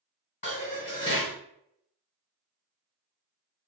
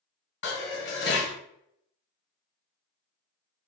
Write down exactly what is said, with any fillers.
(no speech)